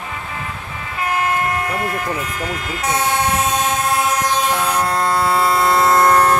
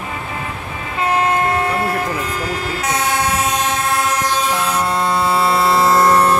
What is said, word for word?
Tam už je konec, tam už blikne.